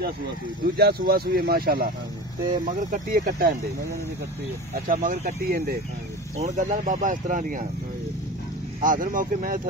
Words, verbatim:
दूजा सुआ सुई माशाल्लाह ते मगर कट्टी है कट्टा इंदे अच्छा मगर कट्टी इंदे हुण गल्लां बाबा इस तरह दियां हाज़र मौके मैं